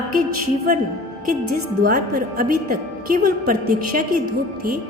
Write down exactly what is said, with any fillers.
आपके जीवन के जिस द्वार पर अभी तक केवल प्रतीक्षा की धूप थी,